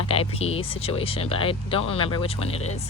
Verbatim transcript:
Black Eyed Peas situation, but I don't remember which one it is.